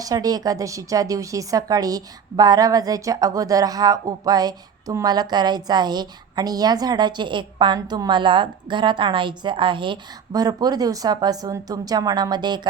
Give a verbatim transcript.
आषाढी एकादशीच्या दिवशी सकाळी बारा वाजायच्या अगोदर हा उपाय तुम्हाला करायचा आहे आणि या झाडाचे एक पान तुम्हाला घरात आणायचे आहे। भरपूर दिवसापासून तुमच्या मनामध्ये